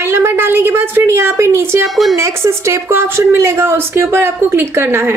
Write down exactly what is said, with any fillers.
Mobile number डालने के बाद फ्रेंड यहाँ पे नीचे आपको नेक्स्ट स्टेप का ऑप्शन मिलेगा, उसके ऊपर आपको क्लिक करना है।